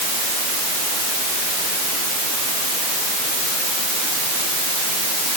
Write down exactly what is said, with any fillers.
(no speech)